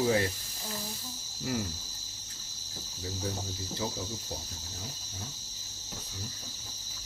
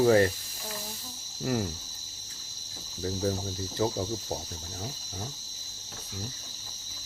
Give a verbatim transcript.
เปื่อยอืมเบิ่งเบิ่งคนที่จกเอาคือปอกไปเนาะเนาะ